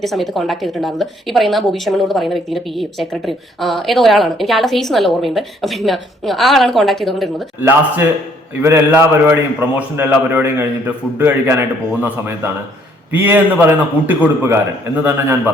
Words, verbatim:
സമയത്ത് കോൺടാക്ട് ചെയ്തിട്ടുണ്ടായിരുന്നത് ഈ പറയുന്ന ബോബി ഷെമനോട് പറയുന്ന വ്യക്തിയുടെ പി എയും സെക്രട്ടറിയും ഏതോ ഒരാളാണ്. എനിക്ക് ആളുടെ ഫേസ് നല്ല ഓർമ്മയുണ്ട്. പിന്നെ ആ ആളാണ് കോൺടാക്ട് ചെയ്തുകൊണ്ടിരുന്നത്. ലാസ്റ്റ് ഇവരെല്ലാ പരിപാടിയും പ്രൊമോഷന്റെ എല്ലാ പരിപാടിയും കഴിഞ്ഞിട്ട് ഫുഡ് കഴിക്കാനായിട്ട് പോകുന്ന സമയത്താണ് പി എ എന്ന് പറയുന്ന കൂട്ടിക്കൊടുപ്പുകാരൻ എന്ന് തന്നെ ഞാൻ